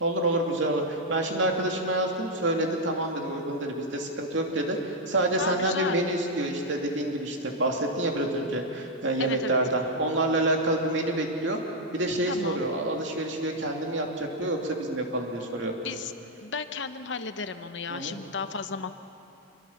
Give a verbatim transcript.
Olur olur, güzel olur. Ben şimdi arkadaşıma yazdım, söyledi, tamam dedi, uygun dedi, bizde sıkıntı yok dedi. Sadece Ha, senden bir güzel. menü istiyor, işte dediğin gibi, işte bahsettin ya biraz önce e, Evet, evet. yemeklerden. Onlarla alakalı bir menü bekliyor. Bir de şey Tamam. soruyor, alışverişi diyor kendim mi yapacak diyor, yoksa biz mi yapalım diye soruyor. Biz ben kendim hallederim onu Hı ya. hı. Şimdi daha fazla